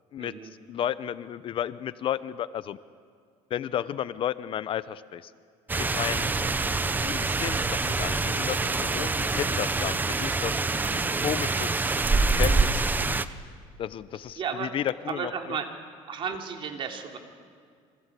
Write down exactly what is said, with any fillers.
mit mhm. Leuten, mit, über, mit Leuten über, also wenn du darüber mit Leuten in meinem Alter sprichst. Ich meine, also das ist ja, aber, weder cool aber noch sag mal, haben Sie denn das schon